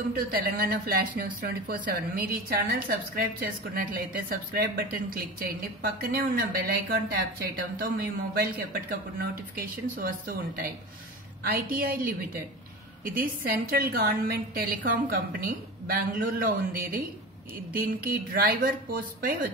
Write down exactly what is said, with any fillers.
Welcome to Telangana flash news twenty four seven. మీరు ఈ channel subscribe చేసుకున్నట్లయితే సబ్స్క్రైబ్ బటన్ క్లిక్ చేయండి. పక్కనే ఉన్న బెల్ ఐకాన్ ట్యాప్ చేయడంతో మీ మొబైల్కి ఎప్పటికప్పుడు నోటిఫికేషన్స్ వస్తూ ఉంటాయి. ఐటీఐ లిమిటెడ్ ఇది సెంట్రల్ గవర్నమెంట్ టెలికాం కంపెనీ, బెంగళూరులో ఉంది. ఇది దీనికి డ్రైవర్ పోస్ట్ పై